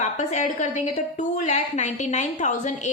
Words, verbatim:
वापस ऐड कर देंगे तो to lakh ninety nine thousand